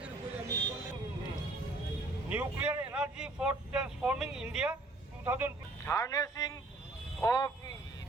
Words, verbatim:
Nuclear energy for transforming India, two thousand harnessing of